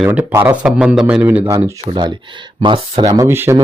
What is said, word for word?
అంటే పర సంబంధమైనవి నిదానించి చూడాలి. మా శ్రమ విషయంలో